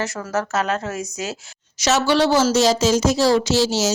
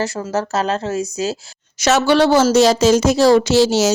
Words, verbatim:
সুন্দর কালার হয়েছে। সবগুলো বুন্দিয়া তেল থেকে উঠিয়ে নিয়ে